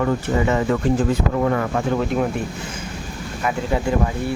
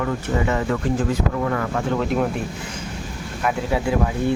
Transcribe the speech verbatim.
হচ্ছে এটা দক্ষিণ চব্বিশ পরগনা পাথরঘাটি কাদের কাদের বাড়ি